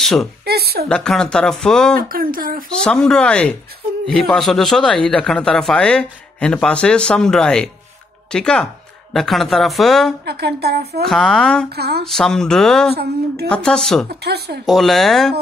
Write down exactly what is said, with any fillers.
ॾखण तरफ़ समुंड आहे। ही पासो ॾिसो था, ही ॾखण तरफ़ आहे, हिन पासे समुंड आहे। ठीकु आहे, ॾखण तरफ़ खां समुंड अथसि, ओलह